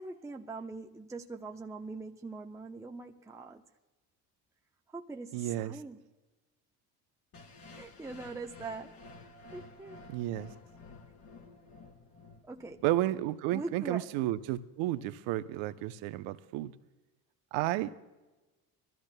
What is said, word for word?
Everything about me just revolves around me making more money. Oh my God. Hope it is a Yes, sign. You notice that? yes. Okay, But when when we when it comes cra- to to food, for like you're saying about food, I